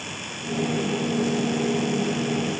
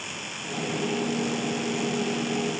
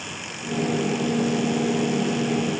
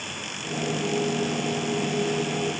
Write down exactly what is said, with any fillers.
(no speech)